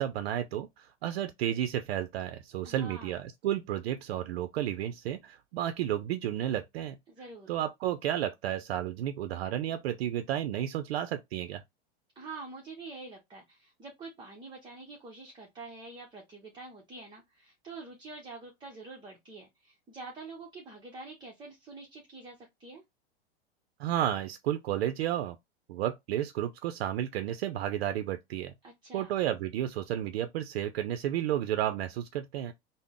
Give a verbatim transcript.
बनाए तो असर तेजी से फैलता है। सोशल हाँ, मीडिया, स्कूल प्रोजेक्ट्स और लोकल इवेंट्स से बाकी लोग भी जुड़ने लगते हैं। ज़रूर। तो आपको क्या लगता है, सार्वजनिक उदाहरण या प्रतियोगिताएं नई सोच ला सकती हैं क्या? हाँ, मुझे भी यही लगता है। जब कोई पानी बचाने की कोशिश करता है या प्रतियोगिताएँ होती है ना, तो रुचि और जागरूकता ज़रूर बढ़ती है। ज़्यादा लोगों की भागीदारी कैसे सुनिश्चित की जा सकती है? हाँ, स्कूल, कॉलेज या वर्क प्लेस ग्रुप्स को शामिल करने से भागीदारी बढ़ती है। अच्छा, फोटो या वीडियो सोशल मीडिया पर शेयर करने से भी लोग जुड़ाव महसूस करते हैं।